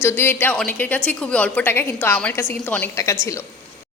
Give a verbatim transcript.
যদিও এটা অনেকের কাছেই খুবই অল্প টাকা, কিন্তু আমার কাছে কিন্তু অনেক টাকা ছিল।